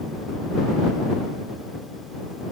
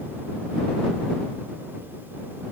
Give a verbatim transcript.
(no speech)